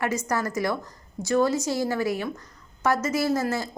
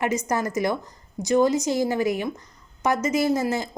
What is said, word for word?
അടിസ്ഥാനത്തിലോ ജോലി ചെയ്യുന്നവരെയും പദ്ധതിയിൽ നിന്ന്